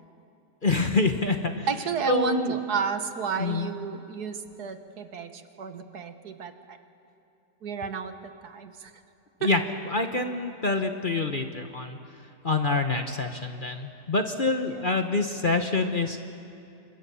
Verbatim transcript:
Yeah. Actually, I want to So, ask why mhm. you use the cabbage for the patty, but I, we ran out the times. Yeah, I can tell it to you later on on our next session then. But still, uh, this session is